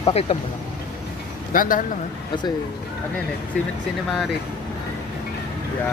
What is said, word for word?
Pakita mo lang. Dahan-dahan lang ha. Kasi, ano yan eh, cinematic.